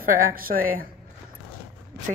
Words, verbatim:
for actually